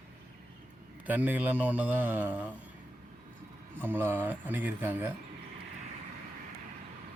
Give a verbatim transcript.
தண்ணி இல்லைன்னு ஒன்று தான் நம்மளை அணுகியிருக்காங்க.